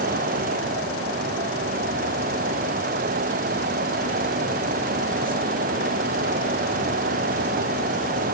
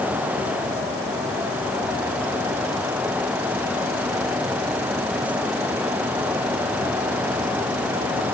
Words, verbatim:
(no speech)